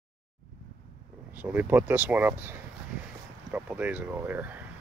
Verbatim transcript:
So they put this one up a couple days ago here.